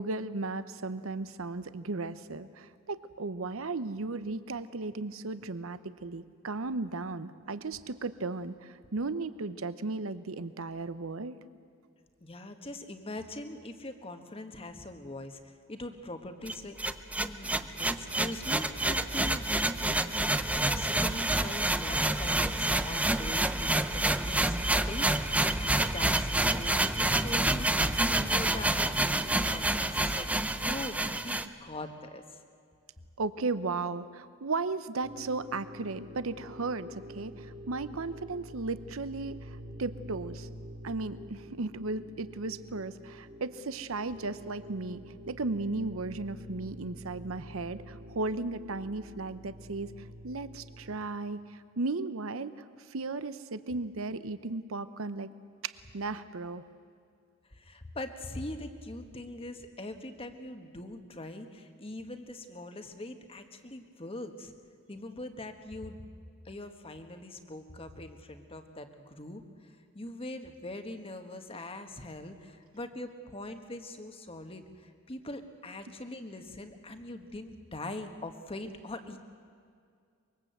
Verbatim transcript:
Google Maps sometimes sounds aggressive. Like, why are you recalculating so dramatically? Calm down. I just took a turn. No need to judge me like the entire world. Yeah, just imagine if your confidence has a voice. It would probably say, "Hmm, excuse me, suddenly five long sentences and going on like a police state. That's I told you before the appointment commences. It's like, no, we got this. Okay, wow. Why is that so accurate? But it hurts, okay? My confidence literally tiptoes. I mean, it was it whispers. It's a shy just like me, like a mini version of me inside my head, holding a tiny flag that says, "Let's try." Meanwhile, fear is sitting there eating popcorn like, nah, bro. But see, the cute thing is, every time you do try, even the smallest way, it actually works. Remember that you you finally spoke up in front of that group. You were very nervous as hell, but your point was so solid. People actually listened, and you didn't die or faint or